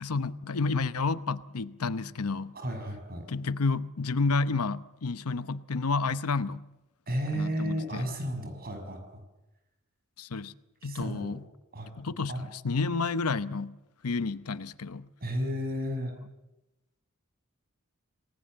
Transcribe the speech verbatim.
そう、なんか今、今ヨーロッパって言ったんですけど、はいはいはい。結局自分が今印象に残ってるのはアイスランドかなって思ってえー、アイて、スランド。はいはいはい。それ、えっと、実際、一昨はい。年かです。にねんまえぐらいの冬に行ったんですけど、へえ、